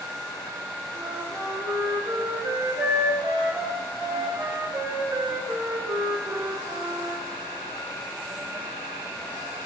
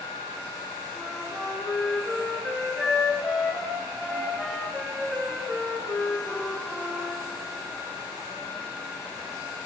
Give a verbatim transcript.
(no speech)